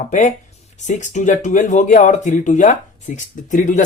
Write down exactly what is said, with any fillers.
पे six to जा twelve हो गया और थ्री टू जा सिक्स थ्री टू जा